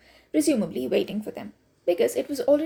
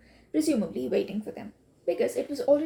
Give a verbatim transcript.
presumably waiting for them, because it was already